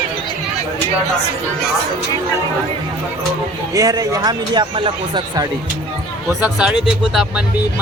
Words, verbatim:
ये रे यहाँ मिली आप मतलब पोशाक साड़ी पोशाक साड़ी देखो तो आप मन भी